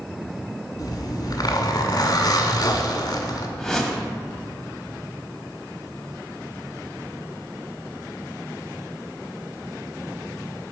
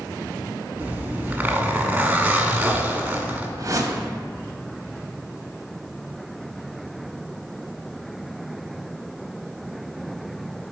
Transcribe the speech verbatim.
(no speech)